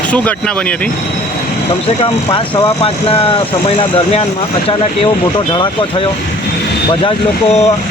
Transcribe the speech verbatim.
શું ઘટના બની હતી? કમસે કમ પાંચ સવા પાંચના સમયના દરમિયાનમાં અચાનક એવો મોટો ધડાકો થયો. બધા જ લોકો